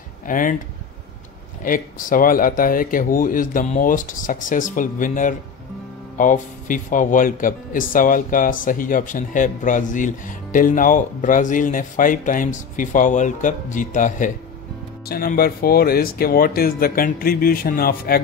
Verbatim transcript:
And एक सवाल आता है कि who is the most successful winner of FIFA world cup. इस सवाल का सही ऑप्शन है ब्राज़ील। टिल नाउ ब्राज़ील ने five times FIFA world cup जीता है। क्वेश्चन नंबर फोर इज के what is the contribution of